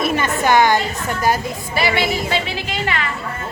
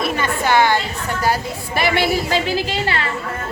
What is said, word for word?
Inasal sa daddy's. May, may binigay na.